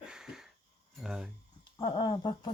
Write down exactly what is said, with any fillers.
Ay. Aa bak bak